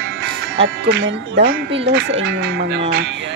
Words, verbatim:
at comment down below sa inyong mga